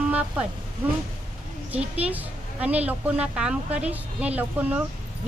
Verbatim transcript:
માં પણ હું જીતીશ અને લોકોના કામ કરીશ ને લોકોનો